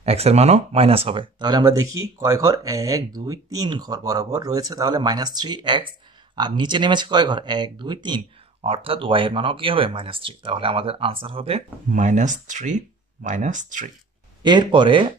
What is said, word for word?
X এর মানও minus হবে। তাহলে আমরা দেখি কয় ঘর, এক দুই তিন ঘর বরাবর রয়েছে, তাহলে মাইনাস থ্রি এক্স, আর নিচে নেমেছে কয় ঘর, এক দুই তিন, অর্থাৎ ওয়াই এর মানও কি হবে, মাইনাস থ্রি। তাহলে আমাদের আনসার হবে মাইনাস থ্রি মাইনাস থ্রি। এরপরে